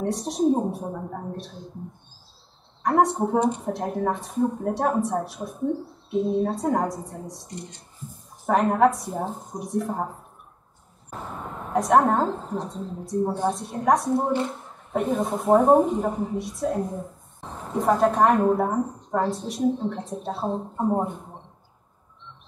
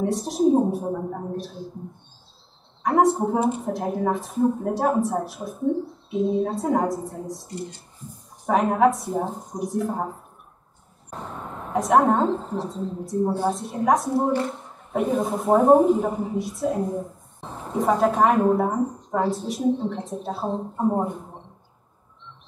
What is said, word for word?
kommunistischen Jugendverband eingetreten. Annas Gruppe verteilte nachts Flugblätter und Zeitschriften gegen die Nationalsozialisten. Bei einer Razzia wurde sie verhaftet. Als Anna neunzehnhundertsiebenunddreißig entlassen wurde, war ihre Verfolgung jedoch noch nicht zu Ende. Ihr Vater Karl Nolan war inzwischen im K Z Dachau ermordet worden.